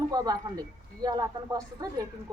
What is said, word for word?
ఇంకో బాకండి ఇవాళ అతనికి వస్తుంది రేపు ఇంకో